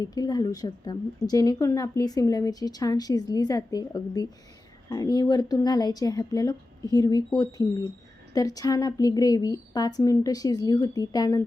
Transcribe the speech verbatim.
देखील घालू शकता, जेणेकरून आपली सिमला मिरची छान शिजली जाते अगदी. आणि वरतून घालायची आहे आपल्याला हिरवी कोथिंबीर. तर छान आपली ग्रेव्ही पाच मिनटं शिजली होती. त्यानंतर